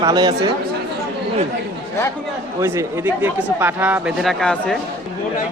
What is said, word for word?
ভালোই আছে। ওই যে এদিক দিয়ে কিছু পাঠা বেঁধে রাখা আছে।